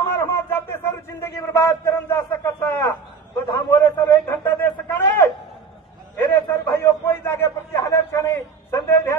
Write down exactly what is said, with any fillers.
हमारे हाथ जाते सर जिंदगी बर्बाद करन जा सकता है तो हम बोले सर एक घंटा दे सके मेरे सर भाइयों कोई जागे प्रति हालत नहीं संदेश